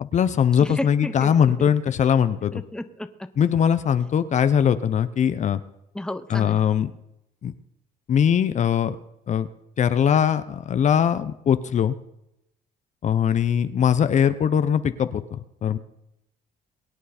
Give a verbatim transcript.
आपल्याला समजतच नाही, की काय म्हणतोय आणि कशाला म्हणतोय तो. मी तुम्हाला सांगतो काय झालं होतं ना, की अ, हो, सांगा ना. अं, मी अ, अ, केरलाला पोहोचलो आणि माझं एअरपोर्टवरनं पिकअप होतं. तर